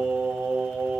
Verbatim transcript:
Oh.